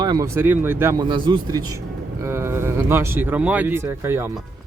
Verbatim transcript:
Ми все рівно йдемо на зустріч е, нашій громаді. Дивіться, яка яма.